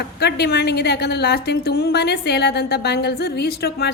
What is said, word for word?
ಸಖತ್ ಡಿಮ್ಯಾಂಡಿಂಗ್ ಇದೆ, ಯಾಕಂದರೆ ಲಾಸ್ಟ್ ಟೈಮ್ ತುಂಬಾ ಸೇಲ್ ಆದಂಥ ಬ್ಯಾಂಗಲ್ಸು ರೀಸ್ಟಾಕ್ ಮಾಡಿ